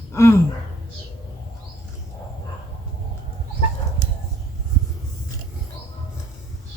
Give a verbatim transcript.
อืม